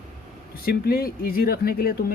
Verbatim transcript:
simply easy रखने के लिए तुम्हें